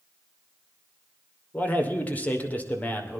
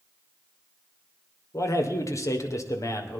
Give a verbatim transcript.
What have you to say to this demand?